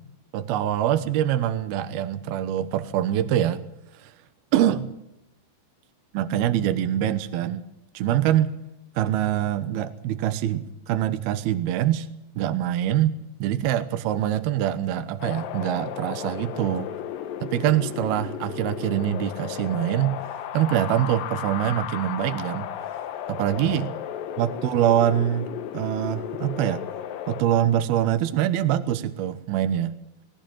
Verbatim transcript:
Waktu awal-awal sih dia memang nggak yang terlalu perform gitu ya. Makanya dijadiin bench kan. Cuman kan karena nggak dikasih karena dikasih bench nggak main, jadi kayak performanya tuh nggak nggak apa ya nggak terasa gitu. Tapi kan setelah akhir-akhir ini dikasih main, kan kelihatan tuh performanya makin membaik kan. Apalagi waktu lawan eh, apa ya? Waktu lawan Barcelona itu sebenarnya dia bagus itu mainnya.